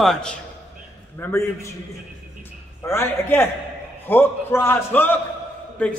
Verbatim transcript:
Punch. Remember you, all right, again, hook, cross, hook, big